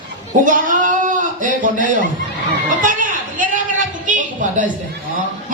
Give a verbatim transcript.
Kung nga, eh, koneyo. Apa na? Nara-nara puti. Kupada, este.